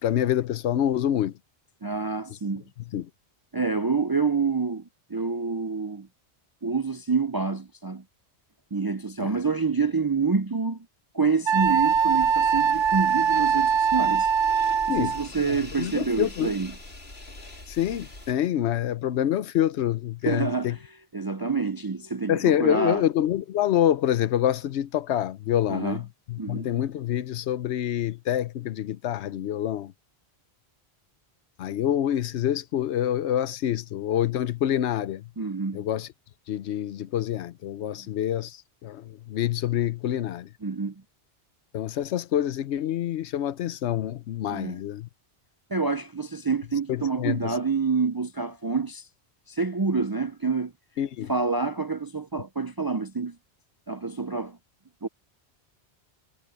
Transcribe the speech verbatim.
para minha vida pessoal, não uso muito. Ah, sim. Sim. É, eu, eu, eu uso, sim, o básico, sabe? Em rede social. Mas hoje em dia tem muito conhecimento também que está sendo difundido nas redes sociais. Não sei se você percebeu isso aí. Sim, tem, mas o problema é o filtro. Que é, que... Exatamente. Você tem que assim, procurar... eu, eu dou muito valor, por exemplo, eu gosto de tocar violão, uhum. né? Então, uhum. tem muito vídeo sobre técnica de guitarra, de violão. Aí eu, esses eu, escuto, eu, eu assisto, ou então de culinária. Uhum. Eu gosto de, de, de cozinhar, então eu gosto de ver as, uh, vídeos sobre culinária. Uhum. Então, essas coisas assim que me chamam a atenção mais. É. Né? Eu acho que você sempre tem que tomar cuidado em buscar fontes seguras, né? Porque Sim. falar, qualquer pessoa pode falar, mas tem que a pessoa para